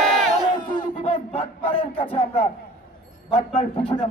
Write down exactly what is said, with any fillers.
বাটপারের কাছে আমরা বাটপারের পিছনে